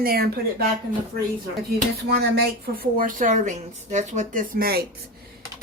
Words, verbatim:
there and put it back in the freezer. If you just want to make for four servings, that's what this makes.